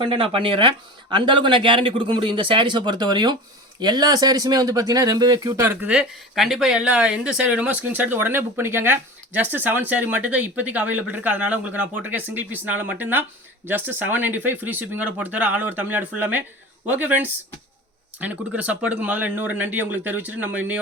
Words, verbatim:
பண்ணிட்டு நான் பண்ணிடுறேன். அந்தளவுக்கு நான் கேரண்டி கொடுக்க முடியும் இந்த சாரீஸை பொறுத்த வரையும். எல்லா சாரீஸுமே வந்து பார்த்திங்கன்னா ரொம்பவே க்யூட்டாக இருக்குது. கண்டிப்பாக எல்லா எந்த சாரீ வேணுமோ ஸ்க்ரீன்ஷாட் எடுத்து உடனே புக் பண்ணிக்கோங்க. ஜஸ்ட் செவன் சாரீ மட்டும் தான் இப்போதைக்கு அவைலபிள் இருக்குது. அதனால் உங்களுக்கு நான் போட்டிருக்கேன் சிங்கிள் பீஸ்னால மட்டும்தான் just seven ninety five free ஷிப்பிங்கோட போட்டு தரேன் ஆல் ஓவர் தமிழ்நாடு ஃபுல்லாமே. ஓகே ஃப்ரெண்ட்ஸ், எனக்கு கொடுக்குற சப்போர்ட்டுக்கு முதல்ல இன்னொரு நன்றி உங்களுக்கு தெரிவிச்சுட்டு நம்ம இன்னும்